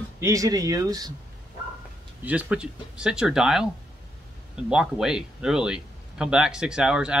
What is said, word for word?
Easy to use. You just put your, set your dial and walk away. Literally, come back six hours.